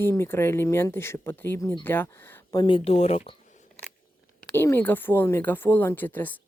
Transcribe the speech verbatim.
І мікроелементи, що потрібні для помідорок. І мегафол, мегафол антистрес,